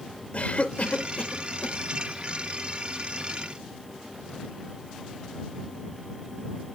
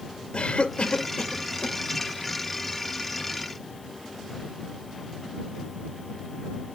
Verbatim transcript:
(no speech)